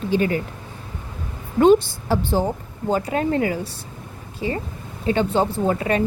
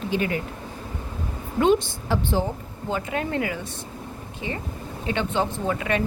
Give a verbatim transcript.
dehydrated. Roots absorb water and minerals. Okay, it absorbs water and